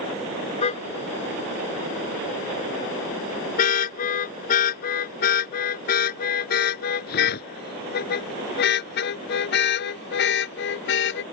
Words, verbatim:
(no speech)